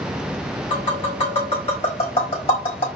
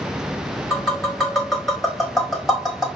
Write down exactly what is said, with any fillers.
(no speech)